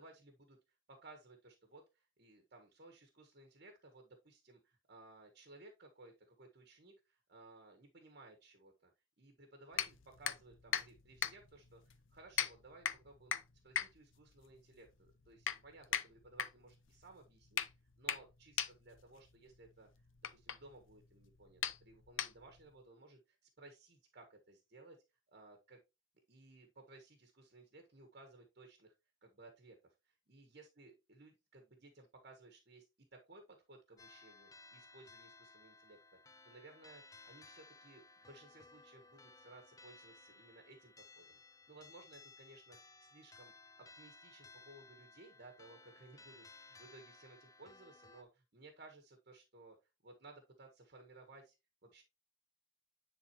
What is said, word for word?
Преподаватели будут показывать то, что вот и там с помощью искусственного интеллекта, вот, допустим, а, человек какой-то, какой-то ученик, а, не понимает чего-то, и преподаватель показывает там при, при всех то, что хорошо, вот давай попробуем спросить у искусственного интеллекта. То есть понятно, что преподаватель может и сам объяснить, но чисто для того, что если это, допустим, дома будет им не понятно, при выполнении домашней работы он может спросить, как это сделать, а, как, и попросить искусственный интеллект не указывать точных как бы ответов. И если лю- как бы детям показывать, что есть и такой подход к обучению, и использованию искусственного интеллекта, то, наверное, они все-таки в большинстве случаев будут стараться пользоваться именно этим подходом. Ну, возможно, это, конечно, слишком оптимистичен по поводу людей, да, того, как они будут в итоге всем этим пользоваться, но мне кажется то, что вот надо пытаться формировать вообще